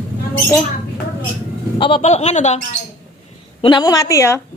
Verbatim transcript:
Oke. Okay. Apa pel nganu toh? Gunamu mati ya?